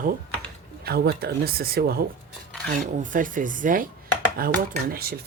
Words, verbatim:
اهو اهوت نص سوا اهو. هنقوم فلفل ازاي اهوت وهنحشي